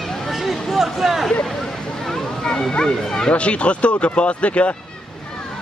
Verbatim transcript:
Rashid, forza! Rashid, خستوك فاصلك ها؟